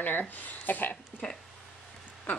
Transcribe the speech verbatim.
Okay. Okay. Oh.